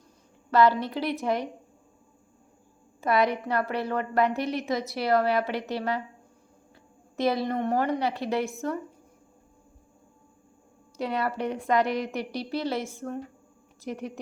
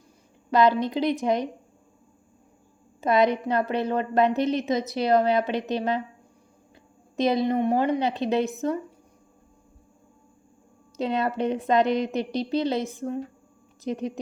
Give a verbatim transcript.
બહાર નીકળી જાય. તો આ રીતનો આપણે લોટ બાંધી લીધો છે. હવે આપણે તેમાં તેલનું મોણ નાખી દઈશું. તેને આપણે સારી રીતે ટીપી લઈશું જેથી